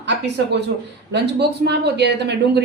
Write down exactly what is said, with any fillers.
આપી શકો છો. લંચ બોક્સમાં આપો ત્યારે તમે ડુંગળી